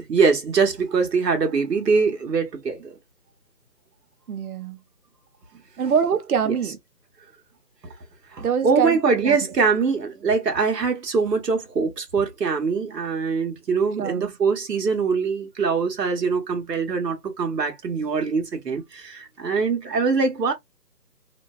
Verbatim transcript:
Yes, just because they had a baby, they were together. Yeah. And what about Yes. Cammy? There was this Oh my character god, yes, Cammy. Cammy. Like, I had so much of hopes for Cammy, and you know, in the Klaus. first season only, Klaus has, you know, compelled her not to come back to New Orleans again. And I was like, what?